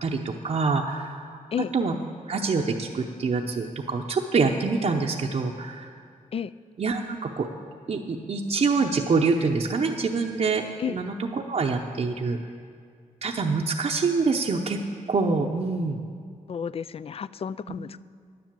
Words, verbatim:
たりとか、ええ、あとはラジオで聞くっていうやつとかをちょっとやってみたんですけど、ええ、いや、なんかこう、いい一応自己流というんですかね、自分でええ。今のところはやっている。ただ難しいんですよ、結構。うん。そうですよね、発音とかむず